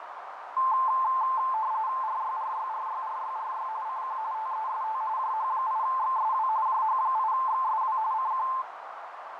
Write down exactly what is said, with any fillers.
(no speech)